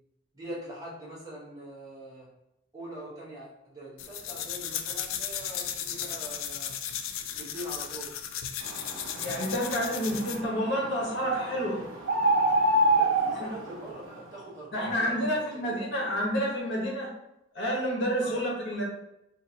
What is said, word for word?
ديت لحد مثلا آه، اولى او تانية اعدادي. تالتة اعدادي مثلا بتبقى بالليل على طول. يعني تالتة اعدادي. طب والله انت اسعارك حلوه. احنا عندنا في المدينه عندنا في المدينه اقل مدرس يقول لك